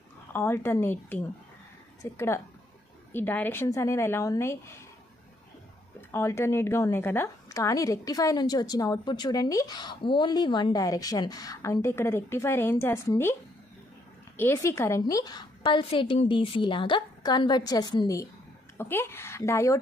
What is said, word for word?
Alternating. So ఇక్కడ ఈ directions అనేవి ఎలా ఉన్నాయి, ఆల్టర్నేట్గా ఉన్నాయి కదా. కానీ రెక్టిఫైర్ నుంచి వచ్చిన అవుట్పుట్ చూడండి, ఓన్లీ వన్ డైరెక్షన్. అంటే ఇక్కడ రెక్టిఫైర్ ఏం చేస్తుంది, ఏసీ కరెంట్ని పల్సేటింగ్ డీసీ లాగా కన్వర్ట్ చేస్తుంది. Okay, diode